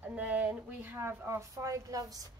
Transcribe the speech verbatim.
And then we have our fire gloves